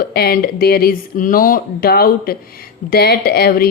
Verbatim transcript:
and there is no doubt that every